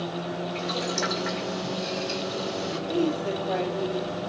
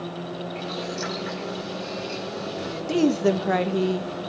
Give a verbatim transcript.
He's the crybaby.